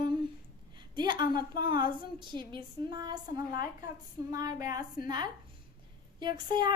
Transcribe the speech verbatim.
diye anlatmam lazım ki bilsinler, sana like atsınlar, beğensinler. Yoksa eğer